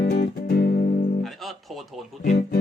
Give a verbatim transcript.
อันนี้เออโทนโทนพูดผิด